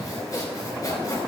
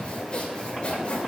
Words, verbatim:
(no speech)